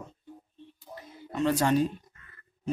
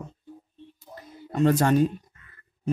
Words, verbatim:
আমরা জানি